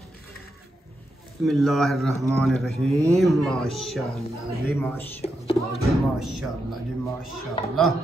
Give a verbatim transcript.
बिस्मिल्लाहिर्रहमानिर्रहीम। माशाअल्लाह जी माशाअल्लाह जी माशाअल्लाह जी माशाअल्लाह।